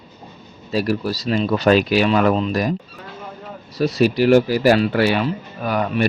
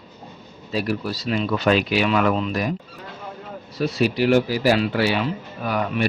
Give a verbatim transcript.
దగ్గరికి వస్తుంది ఇంకో ఫైవ్ కేఎం అలా ఉంది. సో సిటీలోకి అయితే ఎంటర్ అయ్యాం. మీరు